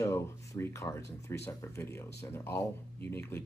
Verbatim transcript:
show three cards in three separate videos, and they're all uniquely